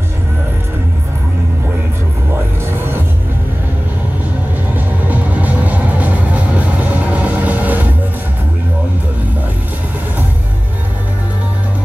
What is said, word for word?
(no speech)